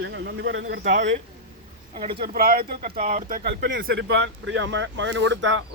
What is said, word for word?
ഞങ്ങൾ നന്ദി പറയുന്ന കർത്താവേ, ഞങ്ങളുടെ ചെറുപ്രായത്തിൽ കർത്താവിന്റെ കൽപ്പന അനുസരിപ്പാൻ പ്രിയ മകന് കൊടുത്ത